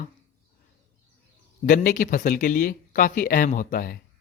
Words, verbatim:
गन्ने की फसल के लिए काफ़ी अहम होता है।